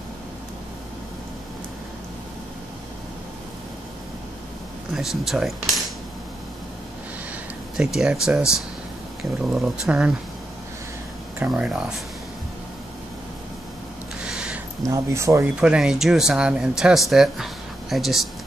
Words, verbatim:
Nice and tight. Take the excess, give it a little turn, come right off. Now before you put any juice on and test it, I just